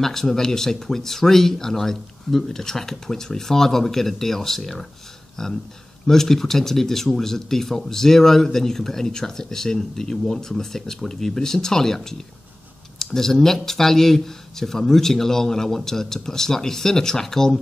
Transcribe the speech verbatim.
maximum value of say zero point three and I routed a track at zero point three five, I would get a D R C error. Um, most people tend to leave this rule as a default of zero, then you can put any track thickness in that you want from a thickness point of view, but it's entirely up to you. There's a net value, so if I'm routing along and I want to, to put a slightly thinner track on,